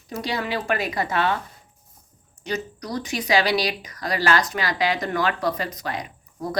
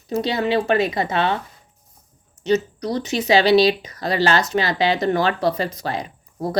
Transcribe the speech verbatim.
क्योंकि हमने ऊपर देखा था जो टू थ्री सेवन एट अगर लास्ट में आता है तो नॉट परफेक्ट स्क्वायर, वो